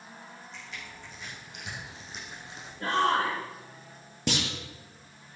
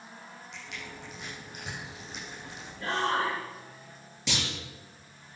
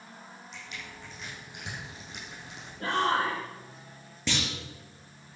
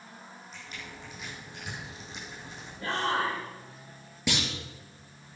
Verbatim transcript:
Die!